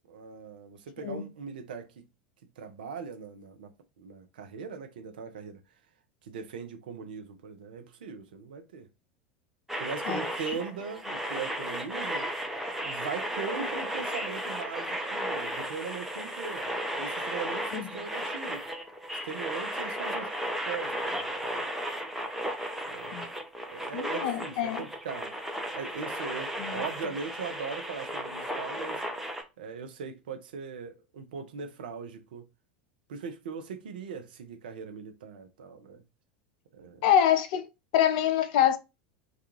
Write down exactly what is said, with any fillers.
Uh, você pegar um, Sim. um militar que, que trabalha na, na, na- na carreira, né, que ainda está na carreira, que defende o comunismo, por exemplo, é impossível, você não vai ter. Por mais que defenda o comunismo, vai contra o pensamento mágico. Você realmente tem que ter. Esse treinamento são Uhum. extremamente extenuantes e são é, é Não, difícil, é é. complicado. É, isso, eu, obviamente, eu adoro falar sobre os estados, mas é, eu sei que pode ser um ponto nefrálgico, principalmente porque você queria seguir carreira militar e tal, né? É, acho que pra mim, no caso,